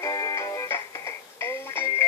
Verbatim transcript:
(no speech)